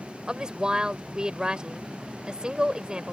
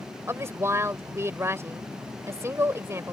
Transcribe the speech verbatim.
Of this wild, weird writing, a single example